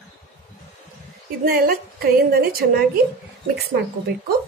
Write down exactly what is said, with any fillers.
ಇದನ್ನ ಎಲ್ಲ ಕೈಯಿಂದನೇ ಚೆನ್ನಾಗಿ ಮಿಕ್ಸ್ ಮಾಡ್ಕೋಬೇಕು.